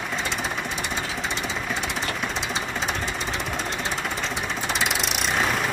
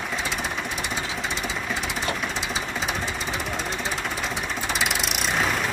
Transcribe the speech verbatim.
(no speech)